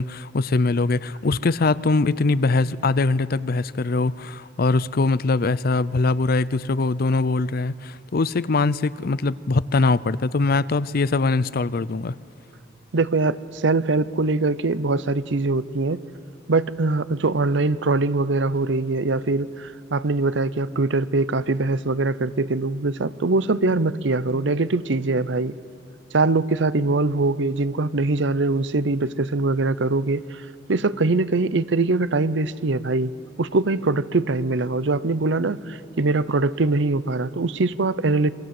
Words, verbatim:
उससे मिलोगे, उसके साथ तुम इतनी बहस आधे घंटे तक बहस कर रहे हो और उसको मतलब ऐसा भला बुरा एक दूसरे को दोनों बोल रहे हैं, तो उससे एक मानसिक मतलब बहुत तनाव पड़ता है। तो मैं तो अब से ये सब अनइंस्टॉल कर दूंगा। देखो यार, सेल्फ हेल्प को लेकर के बहुत सारी चीज़ें होती हैं, बट जो ऑनलाइन ट्रोलिंग वगैरह हो रही है, या फिर आपने जो बताया कि आप ट्विटर पे काफ़ी बहस वगैरह करते थे लोगों के साथ, तो वो सब यार मत किया करो। नेगेटिव चीज़ें हैं भाई। चार लोग के साथ इन्वॉल्व होगे जिनको आप नहीं जान रहे, उनसे भी डिस्कशन वगैरह करोगे, तो ये सब कहीं ना कहीं एक तरीके का टाइम वेस्ट ही है भाई। उसको कहीं प्रोडक्टिव टाइम में लगाओ। जो आपने बोला ना कि मेरा प्रोडक्टिव नहीं हो पा रहा, तो उस चीज़ को आप एनालिटिक